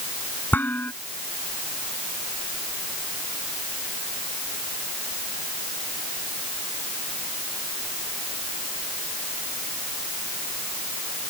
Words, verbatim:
(no speech)